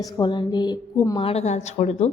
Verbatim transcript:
వేసుకోవాలండి. ఎక్కువ మాడగాల్చకూడదు.